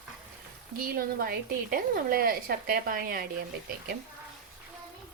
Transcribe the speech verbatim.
ഗീയിലൊന്ന് വഴറ്റിയിട്ട് നമ്മൾ ശർക്കര പാനി ആഡ് ചെയ്യുമ്പോഴത്തേക്കും